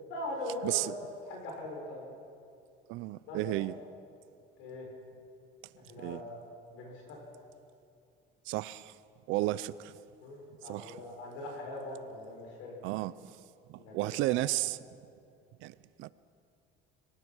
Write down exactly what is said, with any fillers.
بس حاجه حلوه. اه ايه هي؟ ايه ايه؟ بنشتغل صح، والله فكرة. صح. عندنا حياه برضه، ولا مش فاهم اه وهتلاقي ناس يعني ما